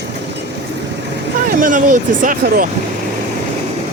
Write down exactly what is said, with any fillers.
А і ми на вулиці Сахару.